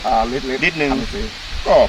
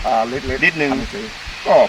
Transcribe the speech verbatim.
อ่าลิตรลิตรหนึ่งก็